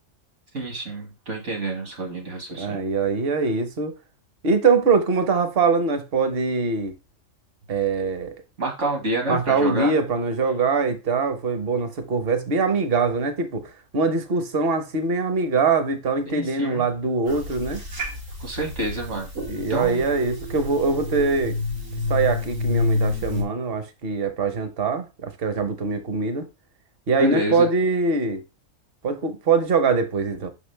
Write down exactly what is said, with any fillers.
Sim, sim, tô entendendo sua linha de raciocínio. Aí, aí é isso. Então, pronto, como eu tava falando, nós pode é, Marcar um dia, né, pra marcar o dia jogar? pra nós jogar e tal. Foi boa nossa conversa, bem amigável, né? Tipo, uma discussão assim, bem amigável e tal, Sim, entendendo um sim, lado do outro, né? com certeza, mano. E aí Então, é isso que eu vou, eu vou ter que sair aqui que minha mãe tá chamando. Eu acho que é pra jantar. Acho que ela já botou minha comida. E aí nós beleza. pode, pode, pode jogar depois, então.